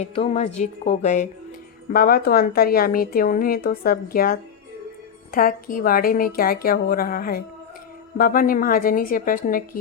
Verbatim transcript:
तो मस्जिद को गए। बाबा तो अंतर्यामी थे, उन्हें तो सब ज्ञात था कि वाड़े में क्या क्या हो रहा है। बाबा ने महाजनी से प्रश्न किया,